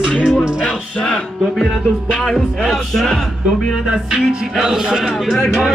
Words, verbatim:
É o Chan. Domina dos bairros, é o Chan. Domina da city, é o Chan.